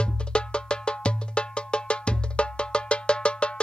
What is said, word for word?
(no speech)